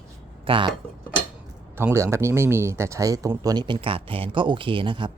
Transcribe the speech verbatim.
กาดทองเหลืองแบบนี้ไม่มีแต่ใช้ตรงตัวนี้เป็นกาดแทนก็โอเคนะครับ